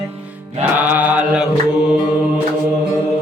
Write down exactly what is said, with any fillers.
યાલહુ